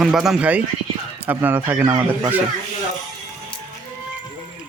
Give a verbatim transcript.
এখন বাদাম খাই, আপনারা থাকেন আমাদের পাশে।